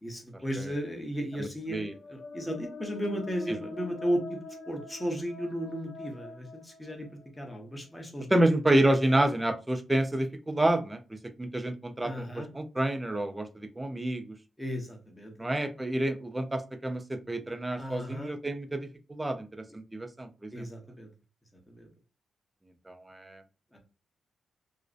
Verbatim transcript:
Isso depois, ok. eh, e É e muito assim, por eh, aí. exato. E depois mesmo até às vezes, Diz-me. mesmo até outro tipo de desporto, sozinho não não motiva. A gente se quiser ir praticar algo, mas se vai Até sozinho, mesmo para ir ao ginásio, né? Há pessoas que têm essa dificuldade, né? Por isso é que muita gente contrata um aham, personal trainer ou gosta de ir com amigos, exatamente. não é? Para irem levantar-se da cama cedo para ir treinar sozinho Aham, já têm muita dificuldade em ter essa e motivação, por exemplo, não é? exatamente, exatamente. E então é, Ah,